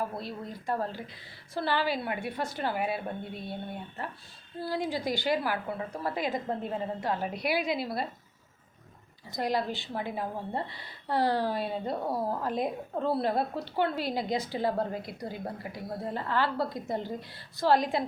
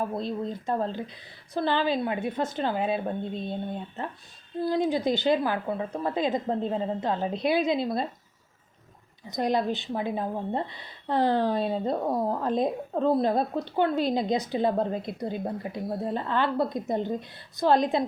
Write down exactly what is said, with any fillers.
ಅವು ಇವು ಇರ್ತಾವಲ್ರಿ. ಸೊ ನಾವೇನು ಮಾಡಿದ್ವಿ, ಫಸ್ಟು ನಾವು ಯಾರ್ಯಾರು ಬಂದೀವಿ ಏನು ಅಂತ ನಿಮ್ಮ ಜೊತೆ ಶೇರ್ ಮಾಡ್ಕೊಂಡಿರ್ತು, ಮತ್ತು ಎದಕ್ಕೆ ಬಂದೀವಿ ಅನ್ನೋದಂತೂ ಆಲ್ರೆಡಿ ಹೇಳಿದೆ ನಿಮಗೆ. ಸೊ ಎಲ್ಲ ವಿಶ್ ಮಾಡಿ ನಾವು ಒಂದು ಏನದು ಅಲ್ಲೇ ರೂಮ್ನಾಗ ಕುತ್ಕೊಂಡ್ವಿ. ಇನ್ನು ಗೆಸ್ಟ್ ಎಲ್ಲ ಬರಬೇಕಿತ್ತು, ರಿಬ್ಬನ್ ಕಟ್ಟಿಂಗ್ ಅದು ಎಲ್ಲ ಆಗ್ಬೇಕಿತ್ತಲ್ರಿ. ಸೊ ಅಲ್ಲಿ ತನಕ